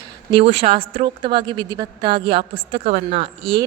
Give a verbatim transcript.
ನೀವು ಶಾಸ್ತ್ರೋಕ್ತವಾಗಿ ವಿಧಿವತ್ತಾಗಿ ಆ ಪುಸ್ತಕವನ್ನು ಏನು